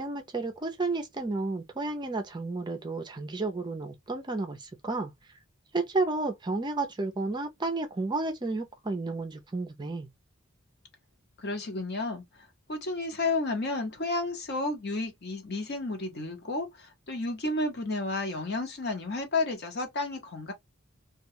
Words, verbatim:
해물질을 꾸준히 쓰면 토양이나 작물에도 장기적으로는 어떤 변화가 있을까? 실제로 병해가 줄거나 땅이 건강해지는 효과가 있는 건지 궁금해. 그러시군요. 꾸준히 사용하면 토양 속 유익 미- 미생물이 늘고 또 유기물 분해와 영양순환이 활발해져서 땅이 건강해져요.